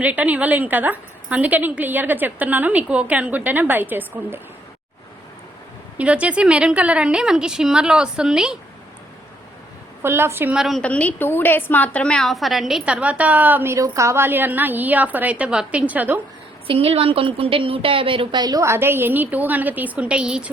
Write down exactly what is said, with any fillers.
Return ఇవ్వలేం కదా, అందుకే నేను క్లియర్గా చెప్తున్నాను. మీకు ఓకే అనుకుంటేనే బై చేసుకోండి. ఇది వచ్చేసి మెరూన్ కలర్ అండి, మనకి షిమ్మర్లో వస్తుంది. ఫుల్ ఆఫ్ షిమ్మర్ ఉంటుంది. టూ డేస్ మాత్రమే ఆఫర్ అండి, తర్వాత మీరు కావాలి అన్న ఈ ఆఫర్ అయితే వర్తించదు. సింగిల్ వన్ కొనుక్కుంటే నూట యాభై రూపాయలు, అదే ఎనీ టూ కనుక తీసుకుంటే ఈచ్